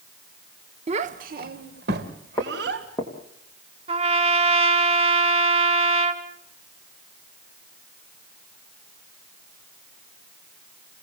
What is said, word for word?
Nothing.